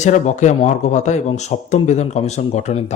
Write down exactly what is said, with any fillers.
এছাড়া বকেয়া মহার্ঘ ভাতা এবং সপ্তম বেতন কমিশন গঠনের